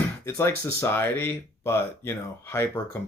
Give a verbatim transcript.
it's like society, but, you know, hyper